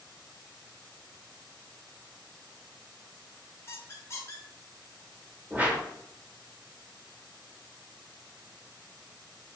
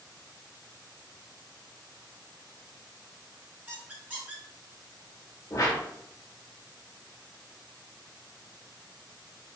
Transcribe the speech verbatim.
(no speech)